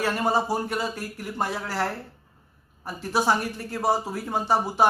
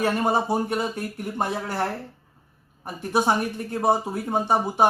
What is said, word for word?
याने मला फोन केला, ती क्लिप माझ्याकडे आहे आणि तिथं सांगितली की बाबा तुम्हीच म्हणता भूता